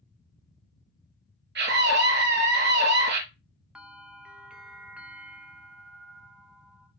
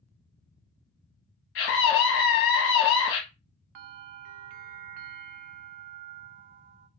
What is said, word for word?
(no speech)